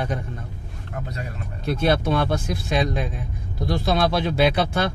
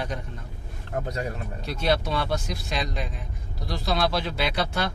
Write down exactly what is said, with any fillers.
रखना, आप बचा के रखना, क्योंकि अब तो हमारे पास सिर्फ सेल रह गए। तो दोस्तों हमारे पास जो बैकअप था